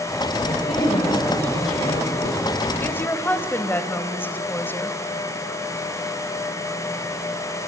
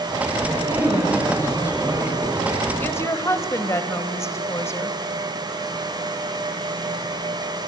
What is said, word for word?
Is your husband at home, Missus Poyser?